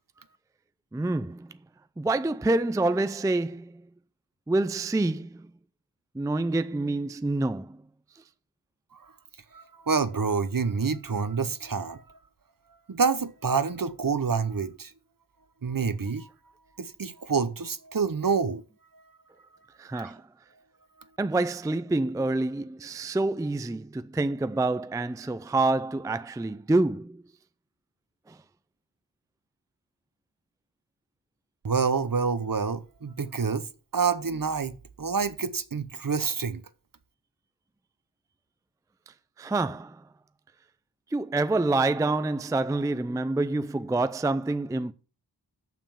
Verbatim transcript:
Hmm. Why do parents always say, we'll see, knowing it means no? Well, bro, you need to understand. That's a parental code language. Maybe is equal to still no. Huh. And why sleeping early so easy to think about and so hard to actually do? Well, well, well, because at the night life gets interesting. Huh. You ever lie down and suddenly remember you forgot something